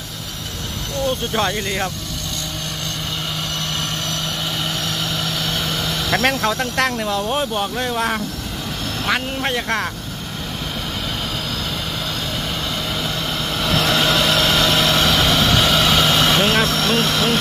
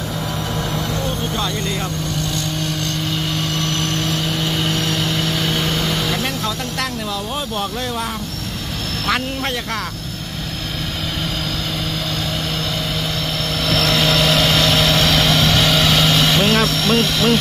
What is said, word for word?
โอ้สุดยอดเลยครับแต่แม่นเขาตั้งๆเนี่ยว่าโอ้ยบอกเลยว่ามันพะยะค่ะมึงครับมึงมึง